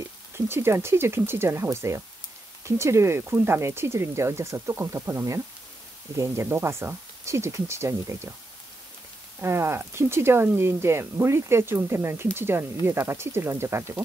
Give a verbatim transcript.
김치전, 치즈 김치전을 하고 있어요. 김치를 구운 다음에 치즈를 이제 얹어서 뚜껑 덮어 놓으면 이게 이제 녹아서 치즈 김치전이 되죠. 아, 김치전이 이제 물릴 때쯤 되면 김치전 위에다가 치즈를 얹어 가지고